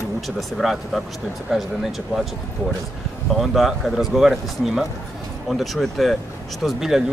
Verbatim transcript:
uče da se vrate tako što im se kaže da neće plaćati porez. Pa onda kad razgovarate s njima, onda čujete što zbilja ljudi